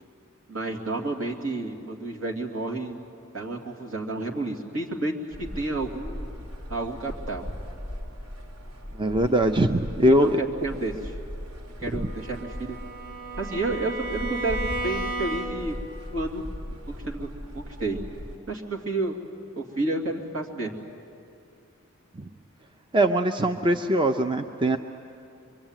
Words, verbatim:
Mas normalmente, quando os velhinhos morrem, dá uma confusão, dá um rebuliço. Principalmente os que têm algum, algum capital. É verdade. Eu não quero ter um desses. Eu quero deixar meus filhos. Assim, eu, eu, eu me considero muito bem feliz quando conquistando o que eu conquistei. Acho que meu filho ou filha eu quero que faça mesmo. É uma lição preciosa, né? Tem